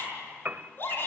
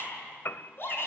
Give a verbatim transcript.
(no speech)